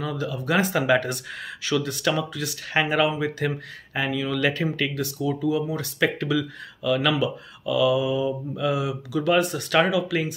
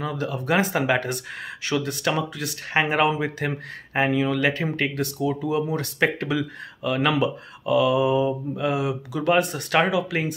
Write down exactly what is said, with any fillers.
One of the Afghanistan batters showed the stomach to just hang around with him and, you know, let him take the score to a more respectable uh, number. Uh, uh, Gurbaz started off playing